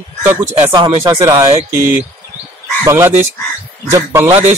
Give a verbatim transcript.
का कुछ ऐसा हमेशा से रहा है कि बांग्लादेश जब बांग्लादेश